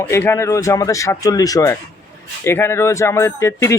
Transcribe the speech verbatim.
এখানে রয়েছে আমাদের সাতচল্লিশশো এক, এখানে রয়েছে আমাদের তেত্রিশ